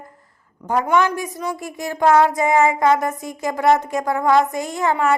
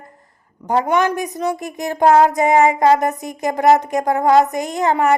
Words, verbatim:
भगवान विष्णु की कृपा और जया एकादशी के व्रत के प्रभाव से ही हमारे